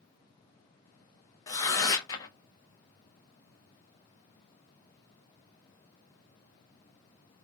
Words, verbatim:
(no speech)